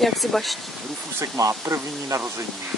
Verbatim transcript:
Jak si baš? Rufusek má první narozeniny.